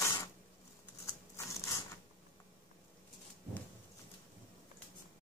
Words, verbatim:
(no speech)